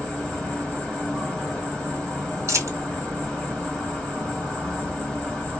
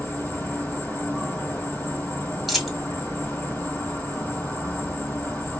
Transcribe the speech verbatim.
(no speech)